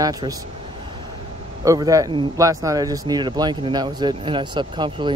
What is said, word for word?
mattress over that, and last night I just needed a blanket and that was it, and I slept comfortably.